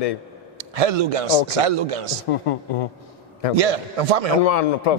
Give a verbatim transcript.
Dave. Head Lugans. Okay. Side Lugans. Okay. Yeah. And family.